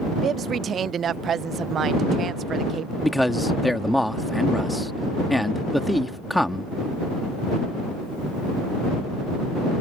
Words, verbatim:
Bibbs retained enough presence of mind to transfer the capability. Because they're the Moth and Russ, and the thief come.